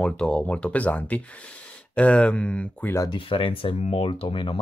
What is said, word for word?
molto, molto pesanti. Um, qui la differenza è molto meno